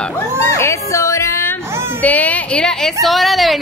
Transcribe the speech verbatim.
Es hora de... Mira, es hora de venir.